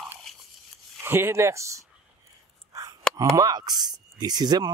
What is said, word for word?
Here next, marks. This is a